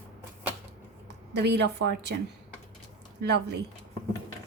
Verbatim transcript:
The Wheel of Fortune. Lovely.